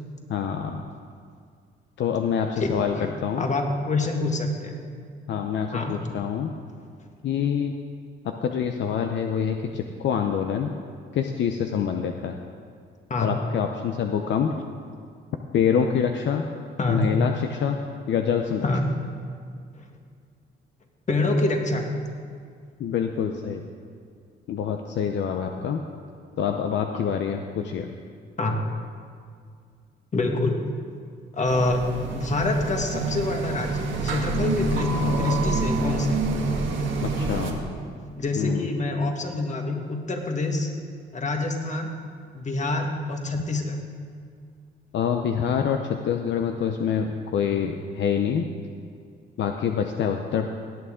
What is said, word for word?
हाँ, तो अब मैं आपसे ठीक है, सवाल ओके। करता हूँ। अब आप क्वेश्चन पूछ सकते हैं। हाँ, मैं आपसे हाँ पूछ हाँ। रहा हूँ कि आपका जो ये सवाल है वो ये है कि चिपको आंदोलन किस चीज़ से संबंधित है। और हाँ आपके ऑप्शन है भूकंप, पेड़ों की रक्षा, हाँ महिला शिक्षा या जल संकट। हाँ। पेड़ों की रक्षा। बिल्कुल सही। बहुत सही जवाब है आपका। तो अब अब आपकी बारी है, आप पूछिए। हाँ बिल्कुल। अ, भारत का सबसे बड़ा राज्य क्षेत्रफल की दृ- दृष्टि से कौन सा है? अच्छा। जैसे हम्म। कि मैं ऑप्शन दूंगा अभी, उत्तर प्रदेश, राजस्थान, बिहार और छत्तीसगढ़। अ, बिहार और छत्तीसगढ़ में तो इसमें कोई है ही नहीं। बाकी बचता है उत्तर